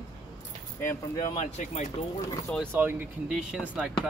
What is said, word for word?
And from there I'm gonna check my door, so it's all in good conditions, not cracked.